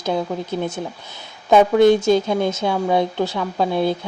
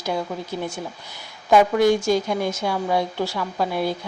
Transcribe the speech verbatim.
টাকা করে কিনেছিলাম। তারপরে এই যে এখানে এসে আমরা একটু সাম্পানের